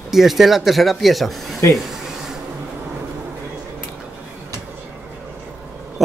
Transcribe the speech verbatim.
¿Y esta es la tercera pieza? Sí.